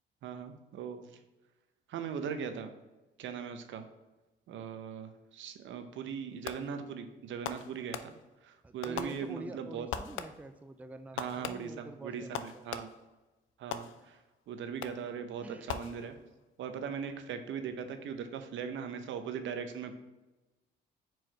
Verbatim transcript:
हाँ हाँ ओ। हाँ मैं उधर गया था। क्या नाम है उसका? अ, श- अ, पुरी, जगन्नाथपुरी, जगन्नाथपुरी गया था। उधर भी उड़, उड़िया मतलब उड़ीसा में बहुत। है शायद से वो हाँ हाँ, जगन्नाथपुरी, हाँ उड़ीसा उधर में, बहुत उड़ीसा फेमस में, है। हाँ। हाँ, उधर भी गया था। अरे बहुत अच्छा मंदिर है। और पता है, मैंने एक फैक्ट भी देखा था कि उधर का फ्लैग ना हमेशा ऑपोजिट डायरेक्शन में